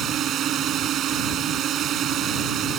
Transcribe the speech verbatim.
(no speech)